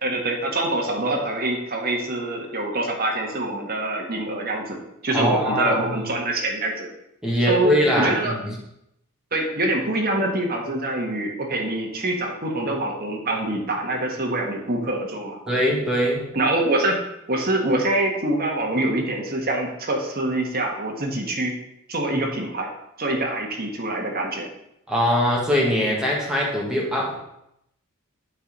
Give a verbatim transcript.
对对对，它赚多少的话，它会它会是有多少八千是我们的营额这样子，就是我们的、哦、我们赚的钱这样子。也对啦。我觉得对，有点不一样的地方是在于 ，OK， 你去找不同的网红帮你打，那个是为了你顾客而做嘛。对对。然后我是我是我现在租那个网红有一点是想测试一下我自己去做一个品牌，做一个 I P 出来的感觉。啊、呃，所以你也在 try to build up。